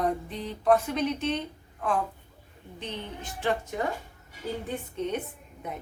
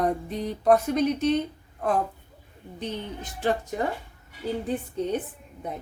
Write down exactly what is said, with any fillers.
Uh, the possibility of the structure in this case, that